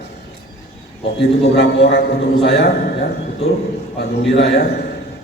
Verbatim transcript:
Waktu itu beberapa orang bertemu saya, ya betul, Pak Gembira ya.